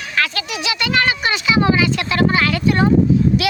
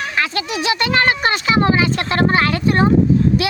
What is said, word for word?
আজকে তুই যতই নাটক করিস কাম হবে না, আজকে তোর মনে আড়ে তুলুম দিয়ে